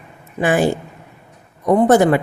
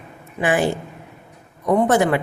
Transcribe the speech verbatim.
நான் ஒன்பது மட்டும்